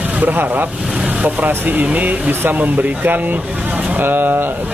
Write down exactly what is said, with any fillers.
berharap koperasi ini bisa memberikan uh,